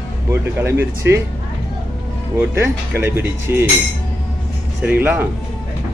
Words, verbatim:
போட்டு கிளம்பிருச்சு, போட்டு கிளம்பிடுச்சு. சரிங்களா?